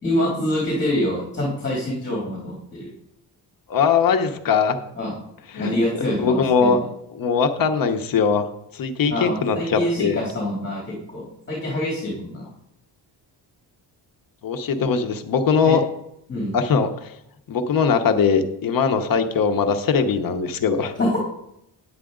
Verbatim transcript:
今続けてるよ。ちゃんと最新情報まで持ってる。ああ、マジっすか？あ、何が強いとか僕も、知ってんの？もうわかんないんすよ。ついていけんあ、くなっちゃっ最近進化て。したもんな、結構。最近激しいもんな。教えてほしいです。僕の、え、うん。あの、僕の中で今の最強まだセレビなんですけど。